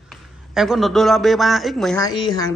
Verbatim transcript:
Em có đợt đô la B ba X mười hai i hàng